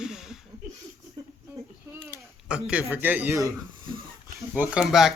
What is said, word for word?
Okay, forget you. We'll come back.